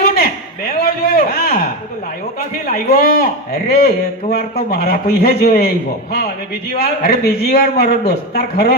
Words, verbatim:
ને બે વાર જોયો હા તો લાયો કાથી લાવ્યો અરે એકવાર તો મારા પૈસે જોઈ આવ્યો હા અને બીજી વાર અરે બીજી વાર મારો દોસ્તાર ખરો